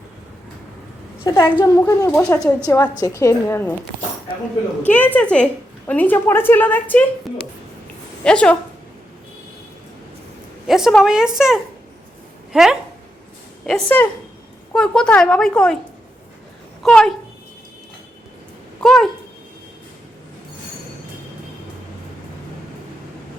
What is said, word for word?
সেটা একজন মুখে নিয়ে বসে আছে, চেবাচ্ছে, খেয়ে নিয়ে নিয়ে। কে এসেছে? ও নিচে পড়েছিল দেখছি। এসো এসো, বাবাই এসছে। হ্যাঁ এসছে? কই কোথায় বাবাই? কই কই কই